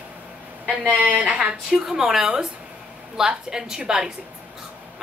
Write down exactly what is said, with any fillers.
And then I have two kimonos left and two bodysuits.